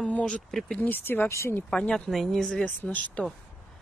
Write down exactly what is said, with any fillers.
Может преподнести вообще непонятное, неизвестно что.